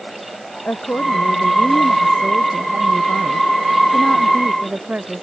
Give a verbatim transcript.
Accordingly, the union of the soul to the heavenly body cannot be for the purpose